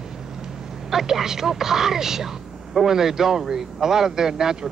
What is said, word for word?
A gastropoda shell. But when they don't read, a lot of their natural